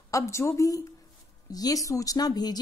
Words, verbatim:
अब जो भी ये सूचना भेजी